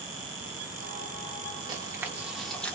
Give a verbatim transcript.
(no speech)